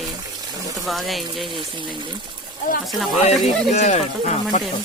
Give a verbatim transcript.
ఎంత బాగా ఎంజాయ్ చేసిందండి. అసలు ఆ వాటర్ దగ్గర నుంచి పక్కకు రమ్మంటే ఎంత